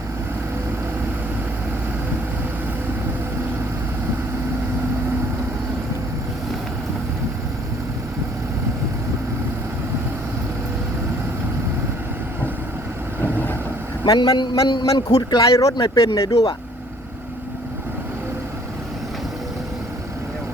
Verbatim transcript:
มันมันมันมันขุดไกลรถไม่เป็นเลยดูอ่ะ